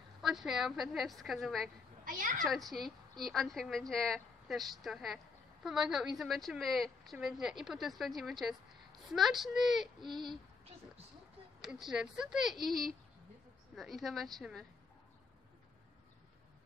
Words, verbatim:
Otwieram będę wskazówek cioci i Antek będzie też trochę pomagał i zobaczymy, czy będzie, i potem sprawdzimy, czy jest smaczny i czy zepsuty i no i zobaczymy.